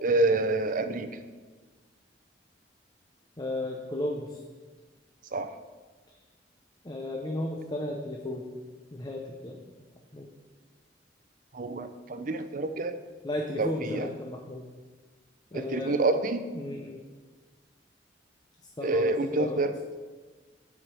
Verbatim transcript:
آه، أمريكا. آه، كولومبوس. صح. آه، مين هو مخترع التليفون؟ الهاتف يعني محمود. هو طب اديني اختيارات كده لا لو التليفون زمان هي. كان محمود. التليفون آه، الأرضي. مم، استنى أقول آه، لك قول كده اختيارات. اختيارات.